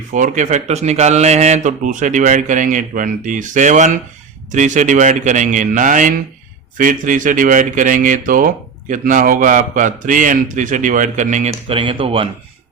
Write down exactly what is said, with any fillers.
Four के factors निकालने हैं तो टू से डिवाइड करेंगे ट्वेंटी सेवन, थ्री से डिवाइड करेंगे नाइन, फिर थ्री से डिवाइड करेंगे तो कितना होगा आपका थ्री, एंड थ्री से डिवाइड करेंगे करेंगे तो वन।